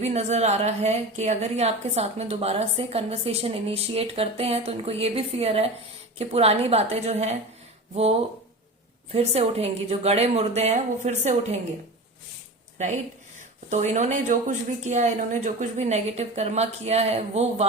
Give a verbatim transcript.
भी नजर आ रहा है कि अगर ये आपके साथ में दोबारा से कन्वर्सेशन इनिशिएट करते हैं तो इनको ये भी फियर है कि पुरानी बातें जो हैं वो फिर से उठेंगी, जो गड़े मुर्दे हैं वो फिर से उठेंगे, राइट। तो इन्होंने जो कुछ भी किया, इन्होंने जो कुछ भी नेगेटिव कर्मा किया है वो